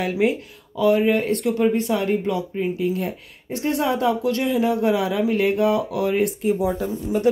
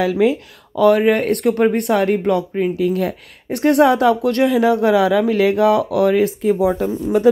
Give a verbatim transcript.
में, और इसके ऊपर भी सारी ब्लॉक प्रिंटिंग है। इसके साथ आपको जो है ना गरारा मिलेगा और इसके बॉटम मतलब